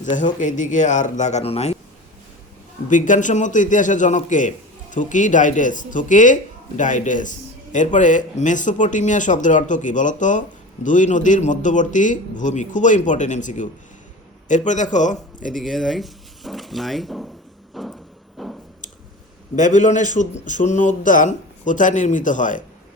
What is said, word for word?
যাই হোক, এইদিকে আর দাগানো নাই। বিজ্ঞানসম্মত ইতিহাসের জনককে? থুকিডাইডেস, থুকিডাইডেস। এরপরে মেসোপটেমিয়া শব্দের অর্থ কী বলতো? দুই নদীর মধ্যবর্তী ভূমি। খুবই ইম্পর্টেন্ট এমসিকিউ। এরপরে দেখো এদিকে যাই, নাই। ব্যাবিলনের শূন্য উদ্যান কোথায় নির্মিত হয়?